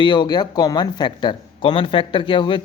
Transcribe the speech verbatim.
ये हो गया कॉमन फैक्टर। कॉमन फैक्टर क्या हुए?